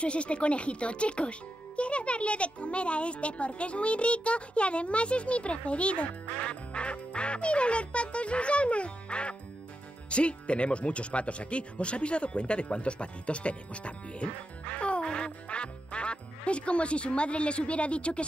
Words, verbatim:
es este conejito, chicos? Quiero darle de comer a este porque es muy rico y además es mi preferido. ¡Mira los patos, Susana! Sí, tenemos muchos patos aquí. ¿Os habéis dado cuenta de cuántos patitos tenemos también? Oh. Es como si su madre les hubiera dicho que